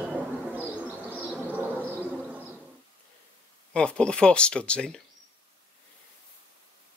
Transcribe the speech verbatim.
Well, I've put the four studs in.